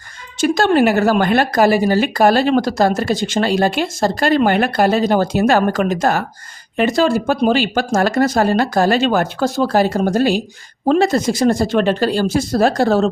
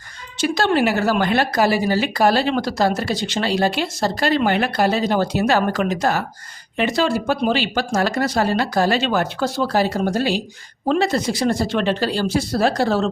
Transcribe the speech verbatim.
ಚಿಂತಾಮಣಿ ನಗರದ ಮಹಿಳಾ ಕಾಲೇಜಿನಲ್ಲಿ ಕಾಲೇಜು ಮತ್ತು ತಾಂತ್ರಿಕ ಶಿಕ್ಷಣ ಇಲಾಖೆ ಸರ್ಕಾರಿ ಮಹಿಳಾ ಕಾಲೇಜಿನ ವತಿಯಿಂದ ಹಮ್ಮಿಕೊಂಡಿದ್ದ ಎರಡು ಸಾವಿರದ ಇಪ್ಪತ್ತ್ಮೂರು ಇಪ್ಪತ್ತ್ನಾಲ್ಕನೇ ಸಾಲಿನ ಕಾಲೇಜು ವಾರ್ಷಿಕೋತ್ಸವ ಕಾರ್ಯಕ್ರಮದಲ್ಲಿ ಉನ್ನತ ಶಿಕ್ಷಣ ಸಚಿವ ಡಾಕ್ಟರ್ ಎಂ ಸಿ ಸುಧಾಕರ್ ಅವರು